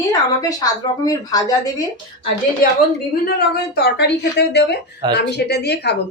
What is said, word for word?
আমাকে সাত রকমের ভাজা দেবে আর যে যেমন বিভিন্ন রকমের তরকারি খেতে দেবে আমি সেটা দিয়ে খাবো।